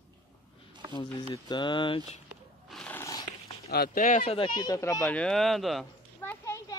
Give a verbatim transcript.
Os visitantes. Até essa daqui tá trabalhando, ó.